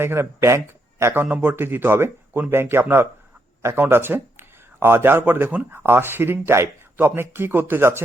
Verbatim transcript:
এখানে bank account নম্বরটি দিতে হবে, কোন ব্যাংকে আপনার অ্যাকাউন্ট আছে। দেওয়ার পরে দেখুন শিডিং টাইপ, তো আপনি কি করতে যাচ্ছেন